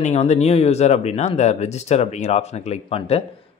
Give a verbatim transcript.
நீங்கள் வந்து new user அப்படின்னா அந்த ரெஜிஸ்டர் அப்படிங்கிற ஆப்ஷனை கிளிக் பண்ணிட்டு